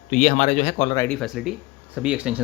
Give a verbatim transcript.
तो ये हमारा जो है कॉलर आईडी फैसिलिटी सभी एक्सटेंशन